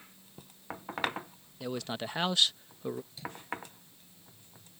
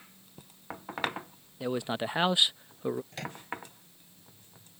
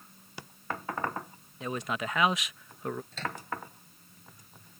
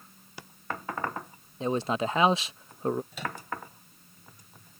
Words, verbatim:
There was not a house or